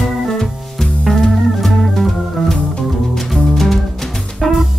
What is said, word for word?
(no speech)